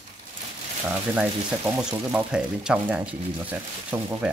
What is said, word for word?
À, viên này thì sẽ có một số cái bao thể bên trong nha anh chị, nhìn nó sẽ trông có vẻ